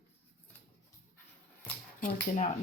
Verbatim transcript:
Working out